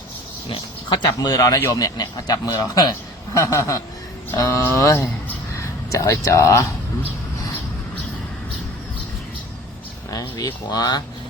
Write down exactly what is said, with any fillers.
เนี่ยเขาจับมือเรานะโยมเนี่ยเนี่ยเขาจับมือเราเอ้ยจ๋อจ๋อนะวีหัว